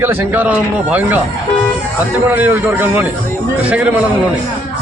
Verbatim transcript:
ఎన్నికల శంకారంలో భాగంగా పత్తికొండ నియోజకవర్గంలోని కృష్ణగిరి మండలంలోని